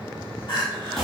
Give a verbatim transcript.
(no speech)